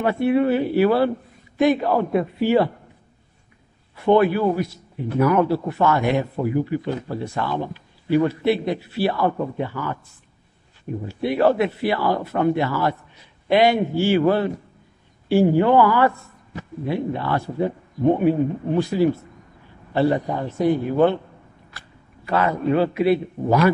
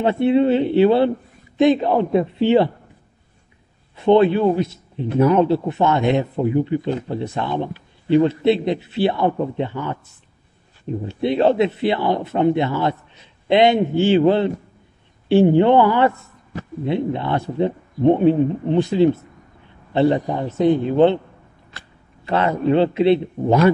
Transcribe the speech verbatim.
What you do, you will take out the fear for you, which now the kuffar have for you people, for the Sahaba. He will take that fear out of their hearts. He will take out that fear out from their hearts, and He will, in your hearts, in the hearts of the mu'min Muslims, Allah Ta'ala saying He will, He will create one.